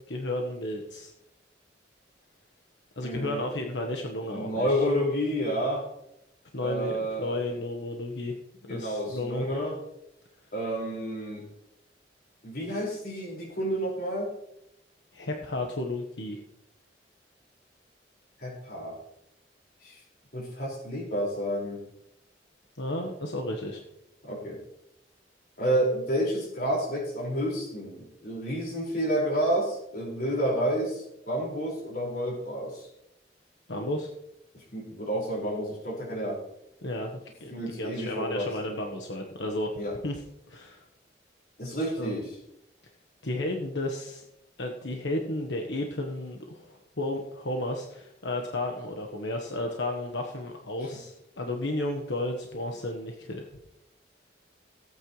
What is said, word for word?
Gehirnmilz. Also Gehirn auf jeden Fall nicht und Lunge auch nicht. Neurologie, ja. Pneumologie. Äh, genau, Lunge. Lunge. Ähm, wie heißt die, die Kunde nochmal? Hepatologie. Hepa. Ich würde fast Leber sagen. Ah, ist auch richtig. Okay. Äh, welches Gras wächst am höchsten? Riesenfedergras, wilder Reis, Bambus oder Wollgras? Bambus? Ich würde auch sagen Bambus. Ich glaube, da kann ja. Ja, die ganz schwer waren ja schon mal den Bambuswald. Also. Ja. Ist richtig. Die Helden des, äh, die Helden der Epen Homers äh, tragen oder Homers äh, tragen Waffen aus Aluminium, Gold, Bronze, Nickel.